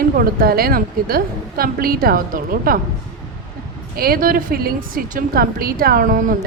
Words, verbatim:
കൊടുത്താലേ നമുക്കിത് കംപ്ലീറ്റ് ആവത്തുള്ളൂ കേട്ടോ. ഏതൊരു ഫില്ലിംഗ് സ്റ്റിച്ചും കംപ്ലീറ്റ് ആവണമെന്നുണ്ടെങ്കിൽ